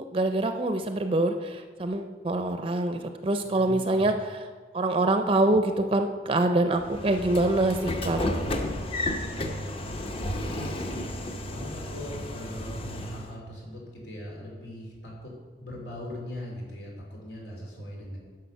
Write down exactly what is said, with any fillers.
gara-gara aku nggak bisa berbaur sama orang-orang gitu. Terus kalau misalnya orang-orang tahu gitu kan keadaan aku kayak gimana sih, Kak. Takut, eee, hal tersebut gitu ya, lebih takut berbaurnya gitu ya, takutnya nggak sesuai dengan